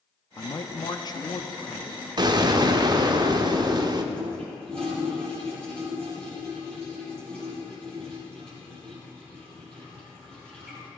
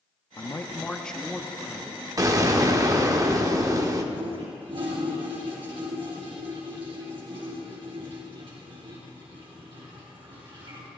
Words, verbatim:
I might march north from here.